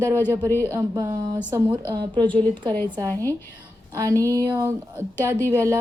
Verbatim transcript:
दरवाजापरी समोर प्रज्वलित करायचा आहे आणि त्या दिव्याला